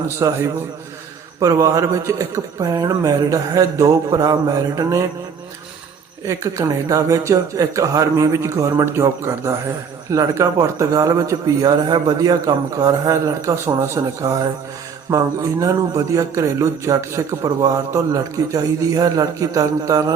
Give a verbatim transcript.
ਸਾਹਿਬ ਪਰਿਵਾਰ ਵਿੱਚ ਇੱਕ ਭੈਣ ਮੈਰਿਡ ਹੈ, ਦੋ ਭਰਾ ਮੈਰਿਡ ਨੇ, ਇੱਕ ਕੈਨੇਡਾ ਵਿੱਚ, ਇੱਕ ਆਰਮੀ ਵਿੱਚ ਗਵਰਨਮੈਂਟ ਜੌਬ ਕਰਦਾ ਹੈ। ਲੜਕਾ ਪੁਰਤਗਾਲ ਵਿੱਚ ਪੀ ਆਰ ਹੈ, ਵਧੀਆ ਕੰਮਕਾਰ ਹੈ, ਲੜਕਾ ਸੋਹਣਾ ਸੁਨੱਖਾ ਹੈ। ਮੰਗ ਇਹਨਾਂ ਨੂੰ ਵਧੀਆ ਘਰੇਲੂ ਜੱਟ ਸਿੱਖ ਪਰਿਵਾਰ ਤੋਂ ਲੜਕੀ ਚਾਹੀਦੀ ਹੈ। ਲੜਕੀ ਤਰਨ ਤਾਰਨ